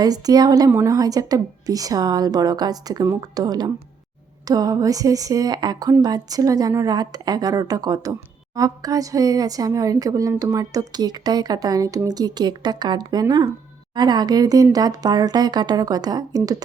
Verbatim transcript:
Voice দেওয়া হলে মনে হয় যে একটা বিশাল বড় কাজ থেকে মুক্ত হলাম। তো অবশেষে এখন বাজছিল যেন রাত এগারোটা কত, সব কাজ হয়ে গেছে। আমি অরিনকে বললাম তোমার তো কেকটাই কাটা হয়নি, তুমি কি কেকটা কাটবে না? আর আগের দিন রাত বারোটায় কাটার কথা, কিন্তু